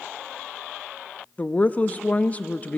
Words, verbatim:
The worthless ones were to be